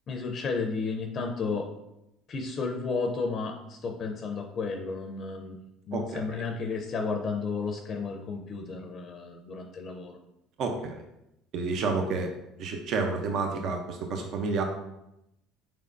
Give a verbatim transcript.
Mi succede di ogni tanto fisso il vuoto, ma sto pensando a quello, non non sembra Okay. neanche che stia guardando lo schermo del computer durante il lavoro. Okay. Quindi diciamo che dici c'è una tematica, in questo caso familia